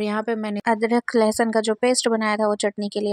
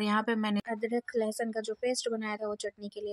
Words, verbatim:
यहाँ पे मैंने अदरक लहसुन का जो पेस्ट बनाया था वो चटनी के लिए